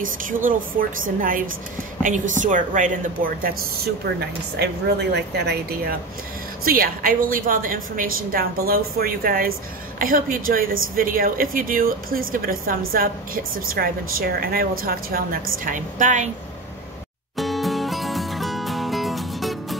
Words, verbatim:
These cute little forks and knives, and you can store it right in the board. That's super nice. I really like that idea. So yeah, I will leave all the information down below for you guys. I hope you enjoy this video. If you do, please give it a thumbs up, hit subscribe and share, and I will talk to you all next time. Bye!